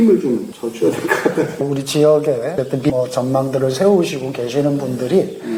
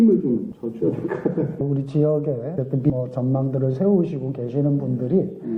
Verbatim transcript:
힘을 좀 더 줘야 될 것 같아요. 우리 지역에 어떤 전망들을 세우시고 계시는 분들이